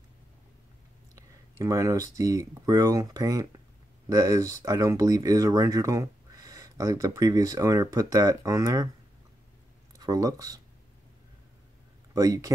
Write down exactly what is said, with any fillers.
You might notice the grill paint. That is, I don't believe is original. I think the previous owner put that on there for looks. But you can't